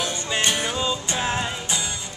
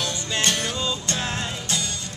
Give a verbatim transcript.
(no speech)